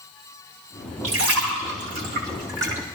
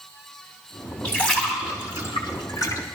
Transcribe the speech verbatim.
(no speech)